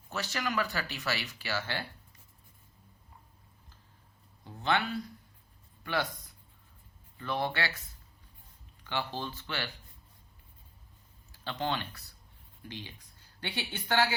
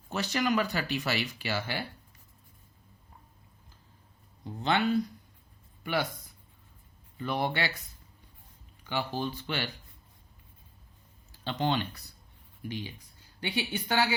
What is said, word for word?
Question number thirty five क्या है, one plus log x का whole square upon x D x. देखिए इस तरह के